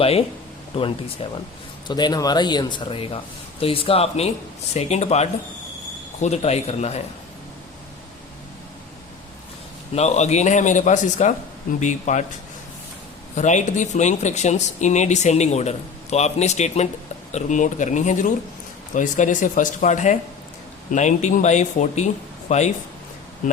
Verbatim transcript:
By twenty seven. तो then हमारा ये आंसर रहेगा। तो इसका आपने सेकंड पार्ट खुद ट्राई करना है। नाउ अगेन है मेरे पास इसका B part, right the flowing fractions in A descending order. तो आपने स्टेटमेंट नोट करनी है जरूर। तो इसका जैसे फर्स्ट पार्ट है नाइनटीन बाई फोर्टी फाइव,